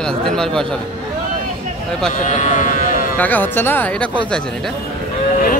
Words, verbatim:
তিন মাস বয়স হবে। ওই পাশেরটা কাকা হচ্ছে না, এটা কত চাইছেন? এটা